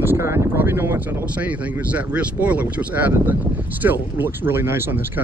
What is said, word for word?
This car, you probably know it, so I don't say anything, is that rear spoiler, which was added, but still looks really nice on this car.